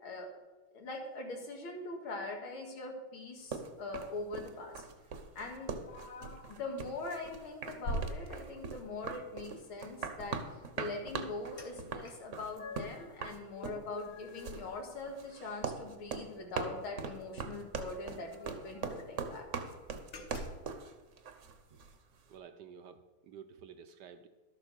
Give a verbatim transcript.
uh, like a decision to prioritize your peace uh, over the past. And the more I think about it, I think the more it makes sense that letting go is less about them and more about giving yourself the chance to breathe without that emotional burden that we've been holding back. Well, I think you have beautifully described